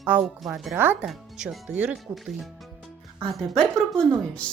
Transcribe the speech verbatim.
а у квадрата чотири кути. А тепер пропоную